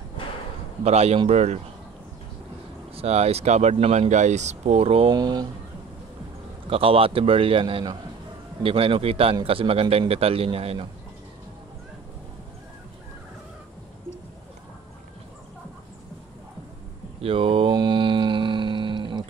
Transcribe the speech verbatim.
Barayong Burl. Sa Escabard naman guys, purong Kakawate Burl yan. Ayun, hindi ko na inukitan kasi maganda yung detalye niya. Ayun, yung